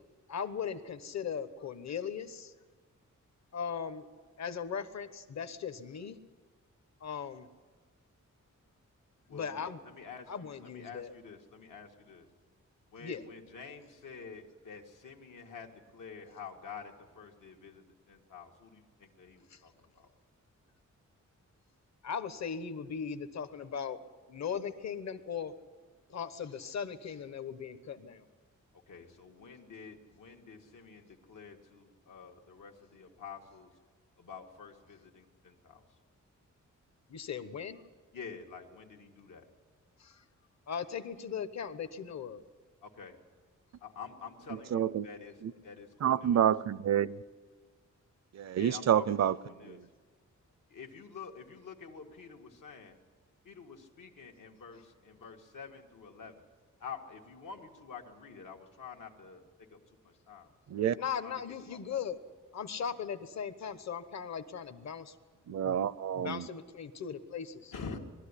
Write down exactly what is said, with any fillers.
I wouldn't consider Cornelius um, as a reference. That's just me. Um, well, but I, let me ask I wouldn't you, use that. Let me ask you this. Let me ask you this. When, yeah. when James said that Simeon had declared how God at the first did visit the Gentiles, who do you think that he was talking about? I would say he would be either talking about northern kingdom or parts of the southern kingdom that were being cut down. Okay, so when did when did Simeon declare to uh, the rest of the apostles about first visiting Gentiles? You said when? Yeah, like when did he do that? Uh, take me to the account that you know of. Okay, I, I'm I'm telling you talking, that is that is talking about Cornelius. Yeah, he's yeah, talking about Cornelius. If you look, if you look at what Peter was saying, Peter was speaking in verse in verse seven through eleven. I, if you want me to, I can read it. I was trying not to take up too much time. Yeah. Nah, nah, you you good. I'm shopping at the same time, so I'm kind of like trying to bounce, well, um, bouncing between two of the places.